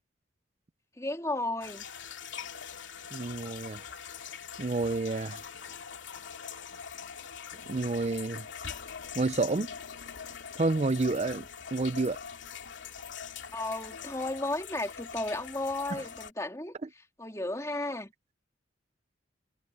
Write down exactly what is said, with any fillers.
Ghế ngồi. Ngồi ngồi ngồi ngồi xổm. Thôi ngồi dựa, ngồi dựa. Ờ thôi mới mà, từ từ ông ơi, bình tĩnh. Ngồi dựa ha.